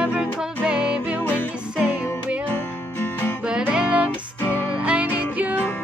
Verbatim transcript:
never call baby when you say you will, but I love you still.